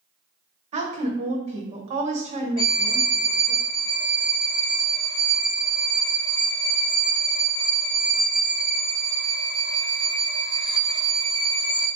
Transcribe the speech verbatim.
How can old people always try to make young people feel